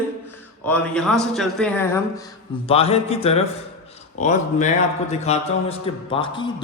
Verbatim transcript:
और यहाँ से चलते हैं हम बाहर की तरफ और मैं आपको दिखाता हूँ इसके बाकी